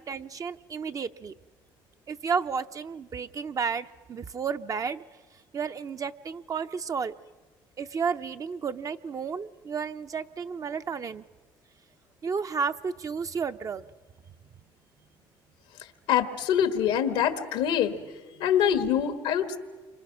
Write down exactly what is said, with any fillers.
attention immediately. If you're watching Breaking Bad before bed, you are injecting cortisol. If you are reading Goodnight Moon, you are injecting melatonin. You have to choose your drug. Absolutely, and that's great. And the you, I would